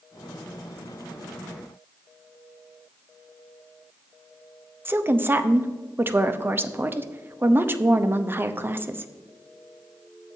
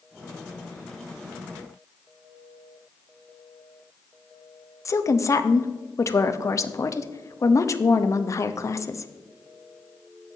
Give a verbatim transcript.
Silk and satin, which were of course imported, were much worn among the higher classes.